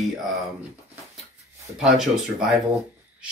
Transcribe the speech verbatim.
um, the Poncho Survival